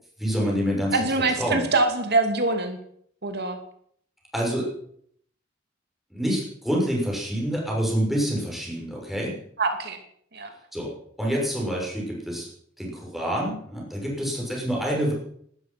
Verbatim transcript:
Wie soll man dem denn ganz Also du meinst vertrauen? fünftausend Versionen, oder? Also nicht grundlegend verschiedene, aber so ein bisschen verschiedene, okay? Ah, okay. Ja. So, und jetzt zum Beispiel gibt es den Koran, ne? Da gibt es tatsächlich nur eine